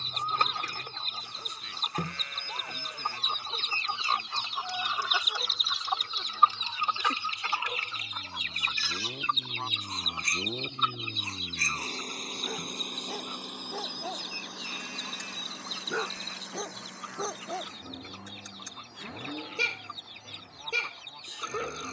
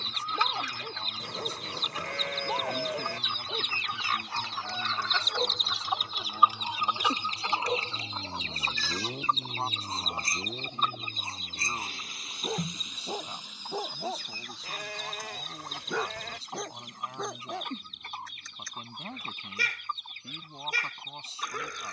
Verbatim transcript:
Walk across